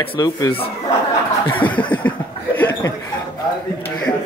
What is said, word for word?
Next loop is